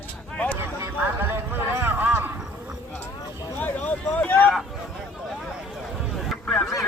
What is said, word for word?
มากระเล่นมือแล้วอ้อม